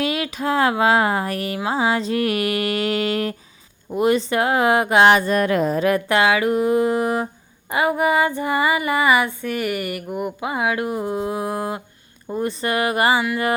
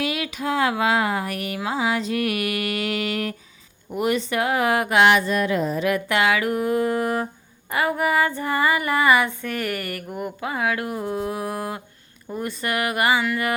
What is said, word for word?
विठाबाई माझी ऊस गाजर रताळू अवघा झाला से गोपाडू ऊस गांज